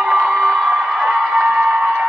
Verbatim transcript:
(no speech)